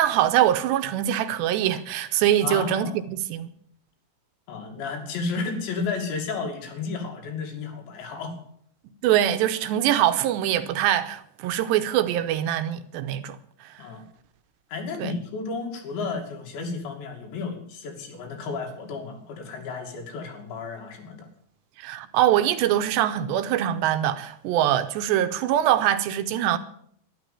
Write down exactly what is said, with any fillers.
但好在我初中成绩还可以，所以就整体啊还行。啊，那其实其实，在学校里成绩好真的是一好百好。对，就是成绩好，父母也不太不是会特别为难你的那种。啊。哎，那你对，初中除了这种学习方面，有没有一些喜欢的课外活动啊，或者参加一些特长班儿啊什么的？哦，我一直都是上很多特长班的。我就是初中的话，其实经常